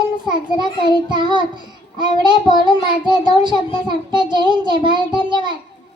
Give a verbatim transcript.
साजरा करीत आहोत. एवढे बोलून माझे दोन शब्द सांगते. जय हिंद, जय भारत, धन्यवाद.